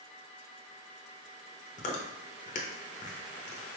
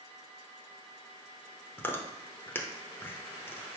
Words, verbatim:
(no speech)